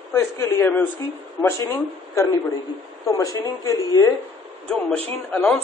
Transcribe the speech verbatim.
तो इसके लिए हमें उसकी मशीनिंग करनी पड़ेगी। तो मशीनिंग के लिए जो मशीन अलाउंस